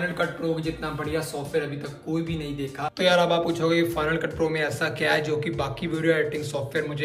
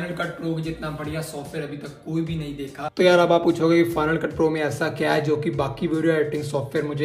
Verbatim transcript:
Final cut pro जितना बढ़िया software अभी तक कोई भी नहीं देखा। तो यार अब आप पूछोगे फाइनल कट प्रो में ऐसा क्या है जो कि बाकी वीडियो एडिटिंग सॉफ्टवेयर मुझे